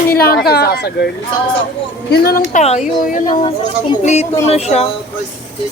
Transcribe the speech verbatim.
Nilaga. Yun na lang tayo. Yun o. Kompleto na siya.